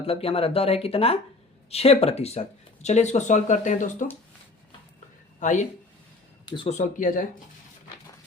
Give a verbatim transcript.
मतलब कि हमारा दर है कितना, छः प्रतिशत। चलिए इसको सॉल्व करते हैं दोस्तों, आइए इसको सॉल्व किया जाए।